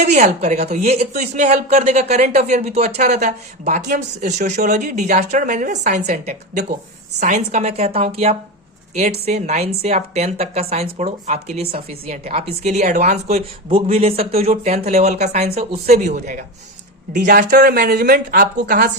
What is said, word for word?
भी हेल्प करेगा। तो ये एक तो इसमें हेल्प कर देगा, करंट अफेयर भी तो अच्छा रहता है। बाकी हम sociology, disaster management, science and take, देखो साइंस का मैं कहता हूं कि आप एट से नाइन से आप टेंथ तक का साइंस पढ़ो, आपके लिए सफिशियंट है। आप इसके लिए एडवांस कोई बुक भी ले सकते हो जो टेंथ लेवल का साइंस है, उससे भी हो जाएगा। डिजास्टर मैनेजमेंट आपको कहां से